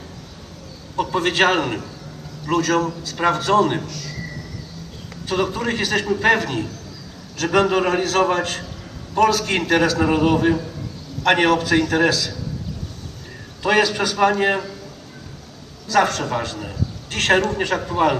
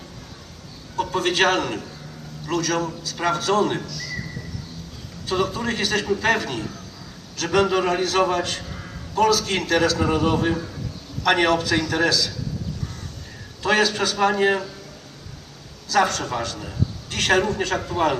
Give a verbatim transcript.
odpowiedzialnym, ludziom sprawdzonym, co do których jesteśmy pewni, że będą realizować polski interes narodowy, a nie obce interesy. To jest przesłanie zawsze ważne, dzisiaj również aktualne.